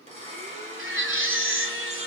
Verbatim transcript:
(no speech)